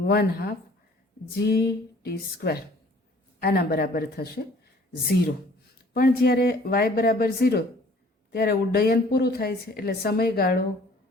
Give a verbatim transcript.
One half G T square આના બરાબર થશે ઝીરો. પણ જ્યારે વાય બરાબર ઝીરો ત્યારે ઉડ્ડયન પૂરું થાય છે એટલે સમયગાળો